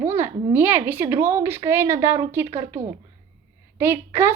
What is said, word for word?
Būna, ne, visi draugiškai eina, daro kit kartu. Tai kas